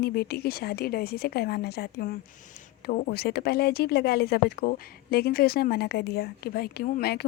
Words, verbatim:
अपनी बेटी की शादी डर्सी से करवाना चाहती हूँ। तो उसे तो पहले अजीब लगा एलिज़ाबेथ को, लेकिन फिर उसने मना कर दिया कि भाई क्यों, मैं क्यों